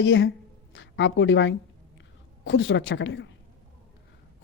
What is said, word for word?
ये है, आपको डिवाइन खुद सुरक्षा करेगा।